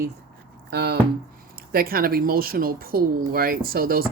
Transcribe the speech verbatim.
um, that kind of emotional pull, right? So those